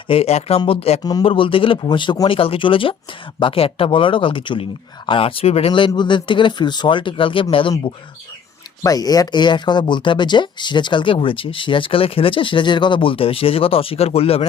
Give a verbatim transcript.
এক নম্বর এক নম্বর বলতে গেলে ভুবনেশ্বর কুমারই কালকে চলেছে, বাকি একটা বলারও কালকে চলিনি। আর আরসিবি ব্যাটিং লাইন বলতে গেলে ফিল সল্ট কালকে একদম ভাই এই এই একটা কথা বলতে হবে যে সিরাজ কালকে ঘুরেছে, সিরাজ কালকে খেলেছে, সিরাজের কথা বলতে হবে, সিরাজের কথা অস্বীকার করলে হবে না।